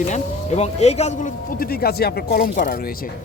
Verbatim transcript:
নেন এবং এই গাছগুলো প্রতিটি গাছে আপনার কলম করা রয়েছে।